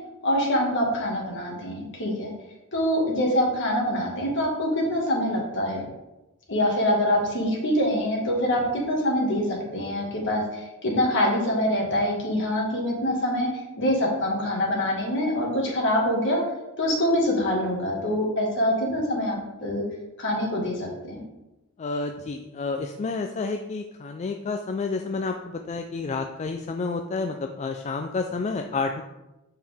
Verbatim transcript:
और शाम को आप खाना बनाते हैं, ठीक है। तो जैसे आप खाना बनाते हैं तो आपको कितना समय लगता है? या फिर अगर आप सीख भी रहे हैं तो फिर आप कितना समय दे सकते हैं? आपके पास कितना खाली समय रहता है कि हाँ, कि मैं इतना समय दे सकता हूँ खाना बनाने में और कुछ खराब हो गया तो उसको भी सुधार लूँगा। तो ऐसा कितना समय आप अ, खाने को दे सकते हैं? अ, जी अ, इसमें ऐसा है कि खाने का समय जैसे मैंने आपको बताया कि रात का ही समय होता है मतलब अ, शाम का समय आठ